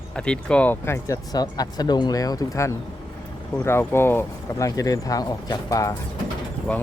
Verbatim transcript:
อาทิตย์ก็ใกล้จะอัสดงแล้วทุกท่านพวกเราก็กำลังจะเดินทางออกจากป่า